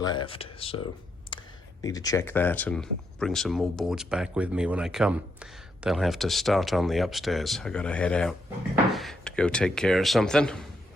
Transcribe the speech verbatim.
left. So need to check that and bring some more boards back with me when I come. They'll have to start on the upstairs. I gotta head out to go take care of something.